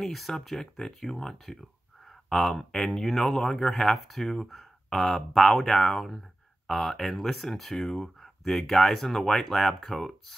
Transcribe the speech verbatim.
any subject that you want to. Um, and you no longer have to uh, bow down uh, and listen to the guys in the white lab coats